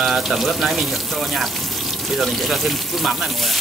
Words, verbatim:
Tẩm ướp nãy mình cho nhạt. Bây giờ mình sẽ cho thêm chút mắm này mọi người.